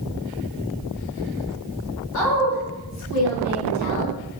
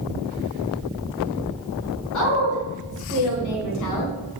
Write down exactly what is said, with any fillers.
Oh, squealed Neighbor Talon.